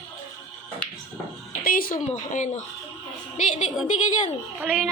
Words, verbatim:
Ito yung sumo. Ayan o. Di, di, di ka dyan. Palayo na.